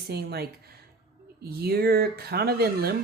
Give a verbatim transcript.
Seeing like you're kind of in limbo.